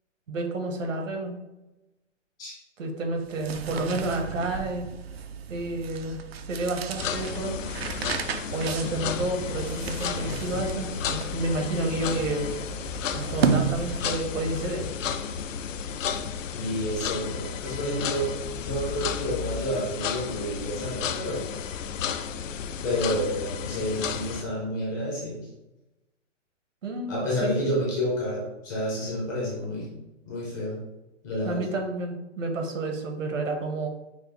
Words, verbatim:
ver cómo se la arreglan. Tristemente, por lo menos acá eh, eh, se ve bastante mejor. Obviamente no todo, pero sí lo hacen. Me imagino que yo que en todos lados también puede, puede ser eso. Y eso, eso es lo que pero se están muy agradecidos. Mm, a pesar sí. de que yo me equivocara, o sea, sí se me parece muy, muy feo. A mí también me pasó eso, pero era como